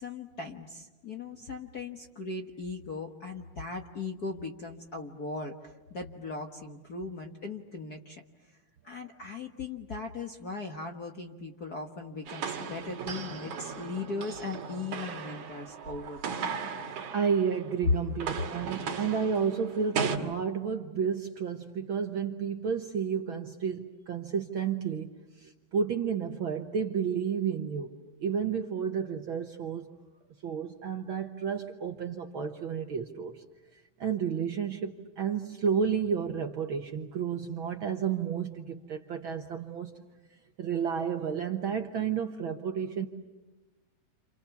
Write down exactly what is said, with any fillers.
Sometimes, you know, sometimes create ego, and that ego becomes a wall that blocks improvement and connection. And I think that is why hardworking people often becomes better teammates, leaders, and even mentors over time. I agree completely. And, and I also feel that hard work builds trust because when people see you consti- consistently putting in effort, they believe in you even before the result shows, shows and that trust opens opportunities doors and relationship and slowly your reputation grows not as the most gifted but as the most reliable and that kind of reputation